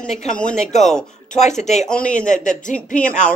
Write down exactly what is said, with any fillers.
They come when they go, twice a day, only in the, the P M hours.